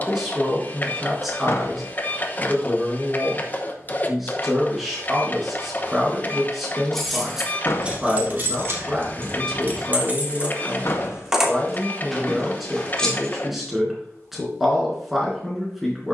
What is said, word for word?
This road reflects eyes the glittering wall. These dervish obelisks crowded with spinning fire. Fire was now flattened into a triangular cone, widening from the narrow tip in which we stood to all of five hundred feet where